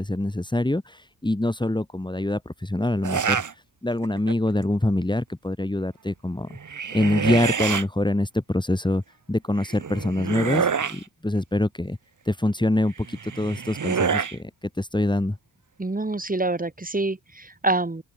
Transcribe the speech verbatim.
ser necesario, y no solo como de ayuda profesional, a lo mejor de algún amigo, de algún familiar que podría ayudarte como en guiarte a lo mejor en este proceso de conocer personas nuevas. Y pues espero que te funcione un poquito todos estos consejos que, que te estoy dando. No, sí, la verdad que sí.